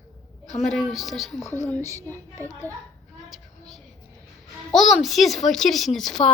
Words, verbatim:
Kamera göstersen. Kullanışını bekle. Oğlum siz fakirsiniz. Fa